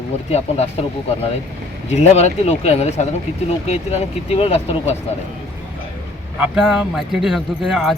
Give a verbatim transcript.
वरती आपण रास्ता रोको करणार आहेत. जिल्ह्याभरातील लोक येणार आहेत. साधारण किती लोक येतील आणि किती वेळ रास्ता रोको असणार आहे? आपल्या माहितीसाठी सांगतो की आज